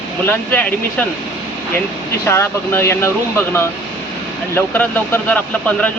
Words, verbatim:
मुलांचे ॲडमिशन यांची शाळा बघणं, यांना रूम बघणं, लवकरात लवकर जर आपलं पंधरा जून